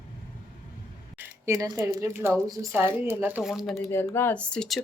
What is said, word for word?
ಏನಂತ ಹೇಳಿದ್ರೆ ಬ್ಲೌಸು ಸ್ಯಾರಿ ಎಲ್ಲ ತೊಗೊಂಡು ಬಂದಿದೆ ಅಲ್ವಾ, ಅದು ಸ್ಟಿಚ್